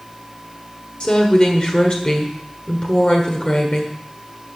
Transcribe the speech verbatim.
Serve with English roast beef and pour over the gravy.